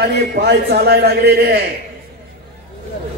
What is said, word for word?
आणि पाय चालायला लागलेले आहे.